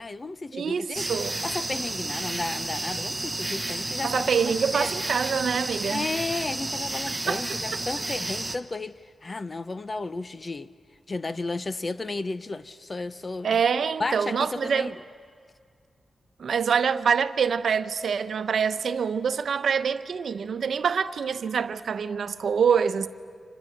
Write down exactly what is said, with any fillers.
Ai, vamos sentir isso. Passa perrengue nada, não dá, não dá nada. Vamos sentir isso. A gente já passa perrengue, eu passo em casa, né, amiga? É, a gente já trabalha tanto, já tanto perrengue, tanto corrido. Ah, não, vamos dar o luxo de, de andar de lanche assim. Eu também iria de lanche. Só eu sou. É, então, nossa, mas também... é. Mas olha, vale a pena a Praia do Cedro, uma praia sem onda, só que é uma praia bem pequenininha. Não tem nem barraquinha, assim, sabe, pra ficar vendendo as coisas.